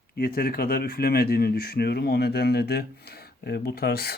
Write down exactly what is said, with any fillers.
yeteri kadar üflemediğini düşünüyorum. O nedenle de e, bu tarz